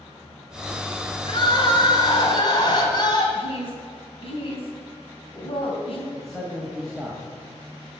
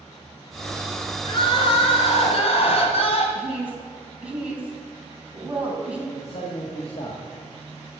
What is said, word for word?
He's... he's... well, he... Suddenly he stopped.